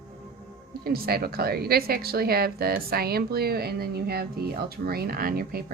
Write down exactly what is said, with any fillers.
You can decide what color. You guys actually have the cyan blue and then you have the ultramarine on your paper.